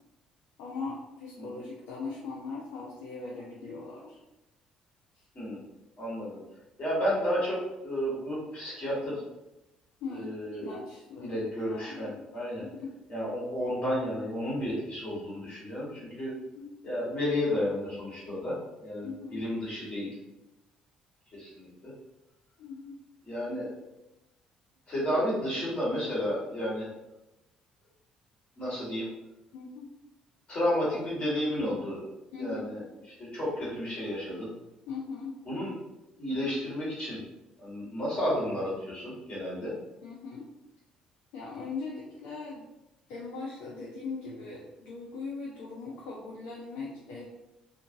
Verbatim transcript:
Ama psikolojik danışmanlar tavsiye verebiliyorlar. Hımm, anladım. Ya, ben daha çok, ııı, bu psikiyatr, Hımm, eee, ilaçlı ile görüşme tedavi. Aynen. Hı hı. Ya, o ondan yana, onun bir etkisi olduğunu düşünüyorum. Çünkü, ya, veriye dayanıyor sonuçta o da. Yani, Hı hı. bilim dışı değil kesinlikle. Hı hı. Yani, tedavi dışında mesela, yani nasıl diyeyim, Hı hı. travmatik bir deneyimin oldu. Hı hı. Yani, işte, çok kötü bir şey yaşadın. Hı hı. Bunu iyileştirmek için, hani, nasıl adımlar atıyorsun genelde? Hı hı. Ya, öncelikle en başta dediğim gibi duyguyu ve durumu kabullenmek ve